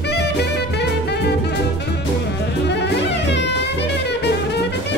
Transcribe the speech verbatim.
(no speech)